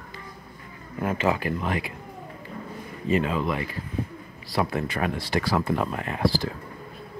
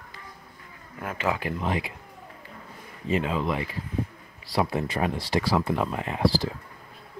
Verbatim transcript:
And I'm talking like, you know, like something trying to stick something up my ass too.